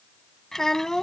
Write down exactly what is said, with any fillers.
Mommy.